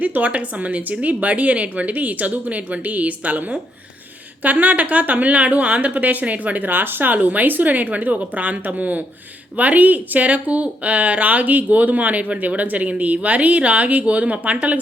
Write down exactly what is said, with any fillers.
తోటకు సంబంధించింది. బడి అనేటువంటిది చదువుకునేటువంటి స్థలము. కర్ణాటక, తమిళనాడు, ఆంధ్రప్రదేశ్ అనేటువంటిది రాష్ట్రాలు. మైసూర్ అనేటువంటిది ఒక ప్రాంతము. వరి, చెరకు, రాగి, గోధుమ అనేటువంటిది ఇవ్వడం జరిగింది. వరి, రాగి, గోధుమ పంటలకు